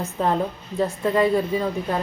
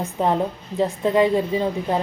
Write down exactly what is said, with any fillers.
वाजता आलो. जास्त काही गर्दी नव्हती कारण